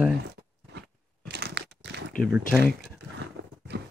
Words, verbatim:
give or take.